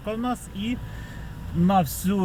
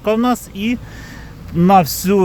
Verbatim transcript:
у нас і на всю